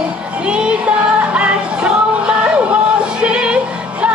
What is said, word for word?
你的爱充满我心。